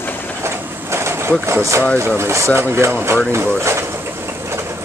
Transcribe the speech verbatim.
Look at the size of a seven gallon burning bush.